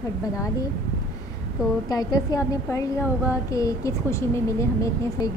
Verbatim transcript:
खट बना ली। तो टाइटल से आपने पढ़ लिया होगा कि किस खुशी में मिले हमें इतने सारे